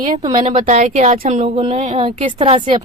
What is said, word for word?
तो मैंने बताया कि आज हम लोगों ने किस तरह से